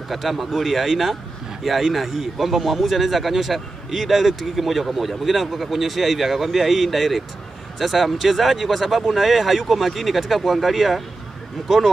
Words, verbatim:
Kataa magoli ya aina ya aina hii kwamba muamuzi anaweza akanyosha hii direct kick moja kwa moja. Mwingine akakuonyeshia hivi akakwambia hii indirect. Sasa mchezaji kwa sababu na yeye hayuko makini katika kuangalia mkono